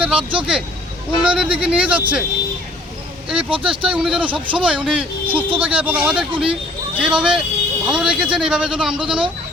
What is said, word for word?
রাজ্যকে উন্নয়নের দিকে নিয়ে যাচ্ছে। এই প্রচেষ্টায় উনি যেন সবসময় উনি সুস্থ থাকে এবং আমাদেরকে উনি যেভাবে ভালো রেখেছেন এইভাবে যেন আমরা যেন